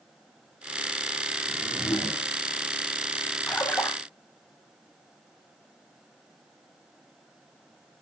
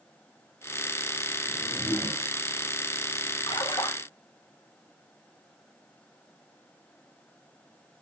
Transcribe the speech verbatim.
(no speech)